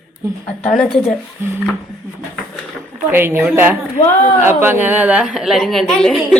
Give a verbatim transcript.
കഴിഞ്ഞു കേട്ടാ. അപ്പൊ അങ്ങനെ അതാ എല്ലാരും കണ്ടില്ലേ.